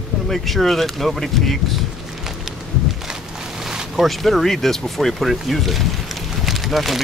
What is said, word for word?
Gotta make sure that nobody peeks. Of course, you better read this before you put it, use it. It's not going to be